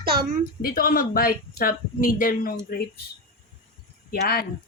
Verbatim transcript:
Tom. Dito ka mag-bite sa middle ng grapes. Yan.